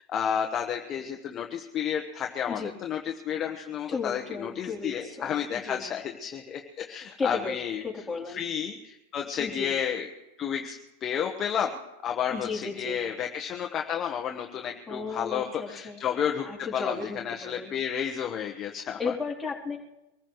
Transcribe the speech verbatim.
আ তাদেরকে যেহেতু notice period থাকে জি। আমাদের। তো নোটিস পিরিয়ড আমি সুন্দর মত টু তাদেরকে টু নোটিস টু দিয়ে উইকস ওর আমি দেখা জি। যায় যে কেটে আমি বেশ কেটে পড়লেন। ফ্রি হচ্ছে জি। গিয়ে টু উইকস পেও পেলাম। আবার জি, হচ্ছে জি, জি। গিয়ে ভ্যাকেশনও কাটালাম। আবার নতুন ও একটু ভালো আচ্ছা, আচ্ছা। জবেও ঢুকতে আরেকটা পারলাম জবে যেখানে ঢুকতে আসলে পারলেন। পে রেইজ ও হয়ে গিয়েছে আমার। এরপর কি আপনি